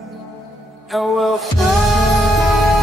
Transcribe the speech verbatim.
and we'll fly.